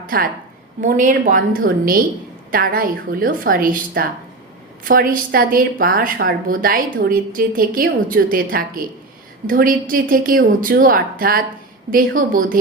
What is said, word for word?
অর্থাৎ মনের বন্ধন নেই তারাই হলো ফেরেশতা। ফেরেশতাদের পা সর্বদাই ধরিত্রী থেকে উঁচুতে থাকে। ধরিত্রী থেকে উঁচু অর্থাৎ দেহবোধে